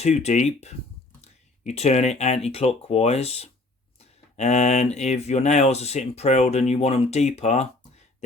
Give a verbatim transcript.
too deep, you turn it anti-clockwise, and if your nails are sitting proud and you want them deeper,